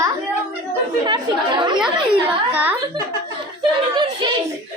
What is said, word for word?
Nakahilak ka?